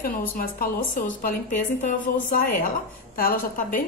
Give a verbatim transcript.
que eu não uso mais pra louça, eu uso pra limpeza, então eu vou usar ela, tá? Ela já tá bem